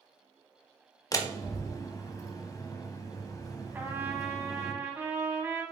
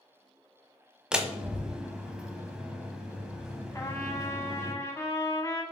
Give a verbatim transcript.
(no speech)